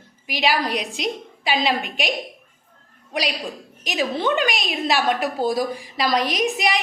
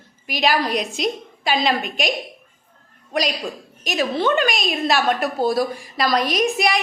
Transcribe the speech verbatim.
விடாமுயற்சி, தன்னம்பிக்கை, உழைப்பு. இது மூணுமே இருந்தால் மட்டும் போதும். நம்ம ஈஸியாக